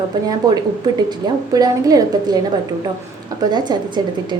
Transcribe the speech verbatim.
അപ്പോൾ ഞാൻ പൊടി ഉപ്പിട്ടിട്ടില്ല. ഉപ്പിടുകയാണെങ്കിൽ എളുപ്പത്തിൽ തന്നെ പറ്റും കേട്ടോ. അപ്പോൾ ഇതാ ചതച്ചെടുത്തിട്ടുണ്ട്.